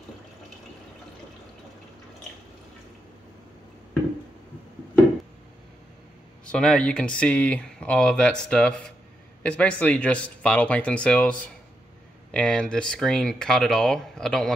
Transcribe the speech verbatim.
So now you can see all of that stuff. It's basically just phytoplankton cells, and the screen caught it all. I don't want